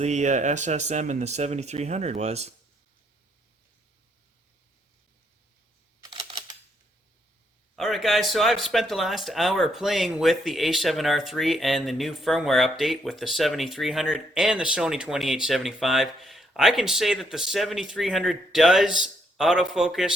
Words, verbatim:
the uh, S S M and the seventy-three hundred was. All right, guys, so I've spent the last hour playing with the A seven R three and the new firmware update with the seventy-three hundred and the Sony twenty-eight seventy-five. I can say that the seventy-three hundred does autofocus